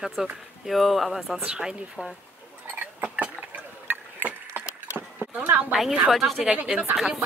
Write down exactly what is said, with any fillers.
Ich dachte so, jo, aber sonst schreien die voll. Eigentlich wollte ich direkt ins Café.